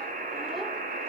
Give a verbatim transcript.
(no speech)